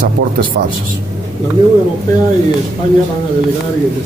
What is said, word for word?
pasaportes falsos. La Unión Europea y España van a delegar y